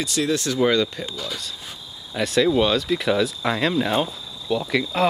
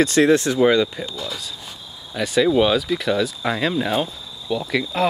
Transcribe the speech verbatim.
You can see this is where the pit was. I say was because I am now walking. Oh.